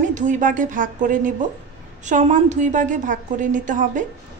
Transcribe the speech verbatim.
আমি দুই ভাগে ভাগ করে নেব, সমান দুই ভাগে ভাগ করে নিতে হবে।